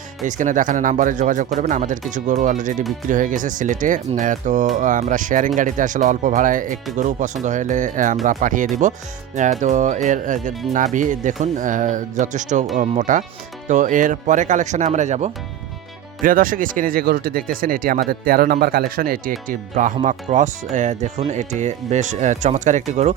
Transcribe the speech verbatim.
স্ক্রিনে দেখানো নাম্বারে যোগাযোগ করবেন। আমাদের কিছু গরু অলরেডি বিক্রি হয়ে গেছে সিলেটে, তো আমরা শেয়ারিং গাড়িতে আসলে অল্প ভাড়ায় একটি গরু পছন্দ হলে আমরা পাঠিয়ে দিব। তো এর নাভি দেখুন যথেষ্ট মোটা। তো এর পরে কালেকশনে আমরা যাব। প্রিয় দর্শক, স্ক্রিনে যে গরুটি দেখতেছেন এটি আমাদের তেরো নম্বর কালেকশন। এটি একটি ব্রাহ্মা ক্রস, দেখুন এটি বেশ চমৎকার একটি গরু।